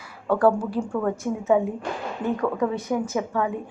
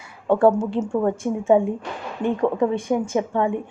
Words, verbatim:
ఒక ముగింపు వచ్చింది తల్లి. నీకు ఒక విషయం చెప్పాలి.